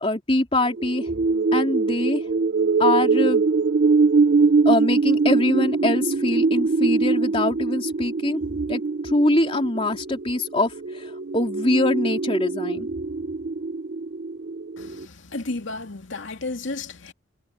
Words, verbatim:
uh, tea party, and they are uh, uh, making everyone else feel inferior without even speaking. Like, truly a masterpiece of a weird nature design. Adiba, that is just